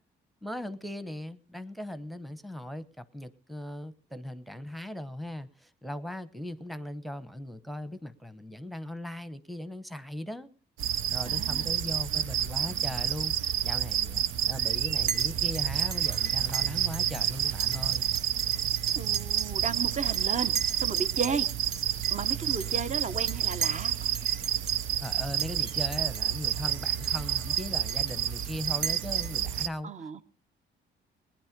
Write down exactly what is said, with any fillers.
Mới hôm kia nè, đăng cái hình lên mạng xã hội cập nhật, ờ, tình hình trạng thái đồ ha, lâu quá, kiểu như, cũng đăng lên cho mọi người coi biết mặt là mình vẫn đang online này kia, vẫn đang xài vậy đó. Rồi cái xong cái vô phê bình quá trời luôn, "Dạo này, à, bị cái này bị cái kia hả? Bây giờ mình đang lo lắng quá trời luôn các bạn ơi." Ồ, đăng một cái hình lên, xong rồi bị chê. Mà mấy cái người chê đó là quen hay là lạ? Trời ơi, mấy cái người chơi á là người thân, bạn thân, thậm chí là gia đình người kia thôi á chứ người lạ đâu. Ờ.